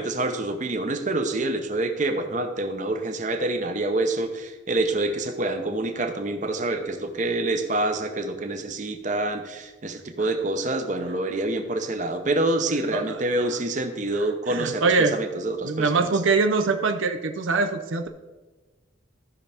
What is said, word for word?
saber sus opiniones, pero sí el hecho de que, bueno, ante una urgencia veterinaria o eso, el hecho de que se puedan comunicar también para saber qué es lo que les pasa, qué es lo que necesitan, ese tipo de cosas, bueno, lo vería bien por ese lado, pero sí, realmente veo un sinsentido conocer Oye, los pensamientos de otras personas. Nada más con que ellos no sepan que, que tú sabes, porque si no te...